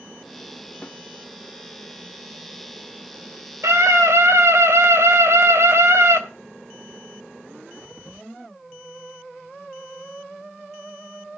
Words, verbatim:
(no speech)